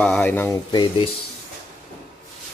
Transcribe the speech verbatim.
bahay ng three days.